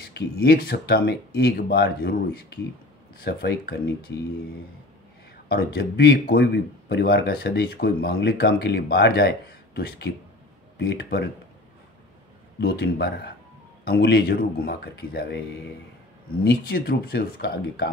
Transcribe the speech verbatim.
इसकी एक सप्ताह में एक बार ज़रूर इसकी सफाई करनी चाहिए। और जब भी कोई भी परिवार का सदस्य कोई मांगलिक काम के लिए बाहर जाए तो इसके पेट पर दो तीन बार अंगुली जरूर घुमा करके जावे। निश्चित रूप से उसका आगे काम